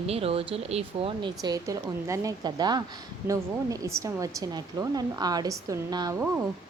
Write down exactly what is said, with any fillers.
ఇన్ని రోజులు ఈ ఫోన్ నీ చేతులు ఉందనే కదా నువ్వు నీ ఇష్టం వచ్చినట్లు నన్ను ఆడిస్తున్నావు.